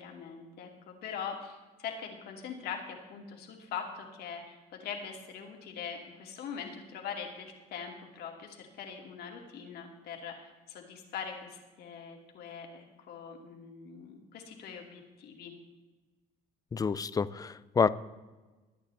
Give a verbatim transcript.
Ovviamente, ecco, però cerca di concentrarti appunto sul fatto che potrebbe essere utile in questo momento trovare del tempo proprio, cercare una routine per soddisfare queste tue, ecco, mhmm, questi tuoi obiettivi. Giusto. Guar